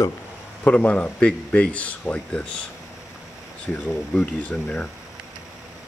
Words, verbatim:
So put them on a big base like this. See his little booties in there.